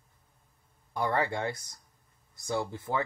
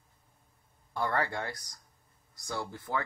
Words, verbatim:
Alright guys, so before I